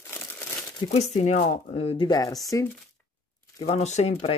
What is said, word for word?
Di questi ne ho eh, diversi, che vanno sempre